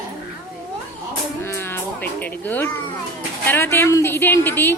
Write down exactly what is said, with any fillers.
పెట్టాడు. గుడ్. తర్వాత ఏముంది? ఇదేంటిది?